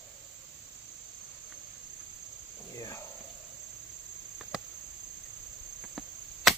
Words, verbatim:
Yeah.